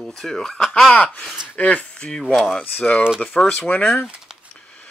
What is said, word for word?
Too, if you want. So the first winner